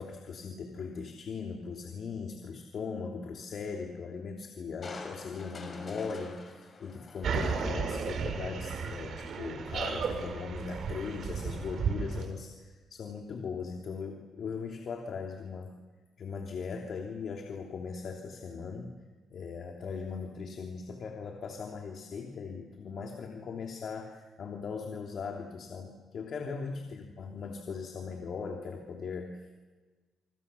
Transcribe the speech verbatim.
para o intestino, para os rins, para o estômago, para o cérebro, alimentos que auxiliam na memória e que contêm as propriedades de ômega três, essas gorduras, elas são muito boas. Então eu, eu realmente estou atrás de uma, de uma dieta aí, e acho que eu vou começar essa semana é, atrás de uma nutricionista para ela passar uma receita e tudo mais para mim começar a mudar os meus hábitos, sabe? Porque eu quero realmente ter uma, uma disposição melhor, eu quero poder